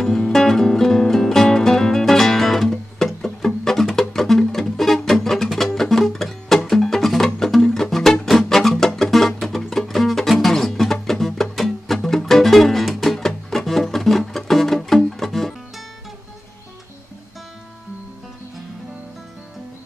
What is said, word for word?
(no speech)